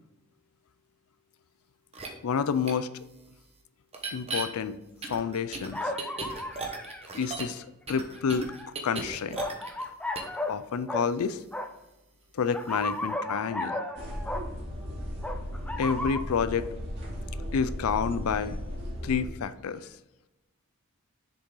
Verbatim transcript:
One of the most important foundations is this triple constraint, often called this project management triangle. Every project is governed by three factors: